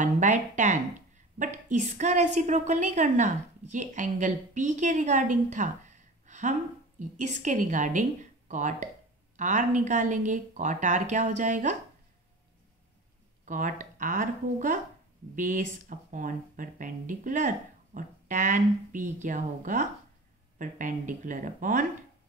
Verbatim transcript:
One by ten, but इसका reciprocal नहीं करना, ये एंगल P के रिगार्डिंग था, हम इसके रिगार्डिंग कॉट R निकालेंगे। कॉट R क्या हो जाएगा, कॉट R होगा बेस अपॉन परपेंडिकुलर, और टैन P क्या होगा, परपेंडिकुलर अपॉन